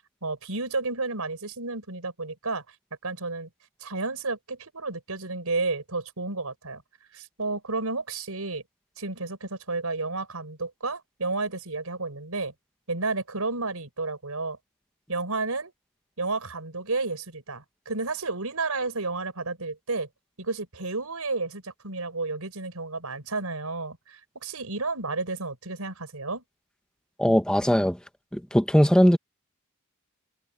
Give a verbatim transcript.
어, 비유적인 표현을 많이 쓰시는 분이다 보니까 약간 저는 자연스럽게 피부로 느껴지는 게 더 좋은 것 같아요. 어, 그러면 혹시 지금 계속해서 저희가 영화 감독과 영화에 대해서 이야기하고 있는데 옛날에 그런 말이 있더라고요. 영화는 영화 감독의 예술이다. 근데 사실 우리나라에서 영화를 받아들일 때 이것이 배우의 예술 작품이라고 여겨지는 경우가 많잖아요. 혹시 이런 말에 대해서는 어떻게 생각하세요? 어, 맞아요. 보통 사람들이